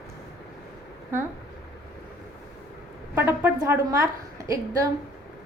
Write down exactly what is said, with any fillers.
हां पटापट झाडू मार एकदम